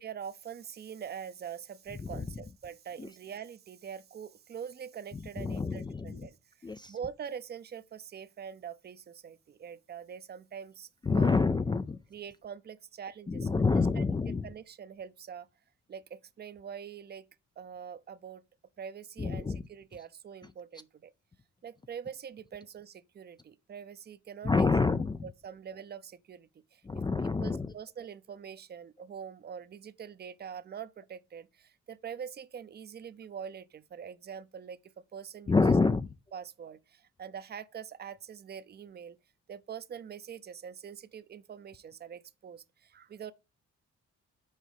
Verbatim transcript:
They are often seen as a separate concept, but uh, in Yes. reality, they are co- closely connected and interdependent. Yes. Both are essential for safe and uh, free society, yet uh, they sometimes con- create complex challenges. Understanding their connection helps uh, like explain why like uh, about privacy and security are so important today. Like privacy depends on security. Privacy cannot exist without some level of security. If people's personal information, home, or digital data are not protected, their privacy can easily be violated. For example, like if a person uses a weak password and the hackers access their email, their personal messages and sensitive informations are exposed without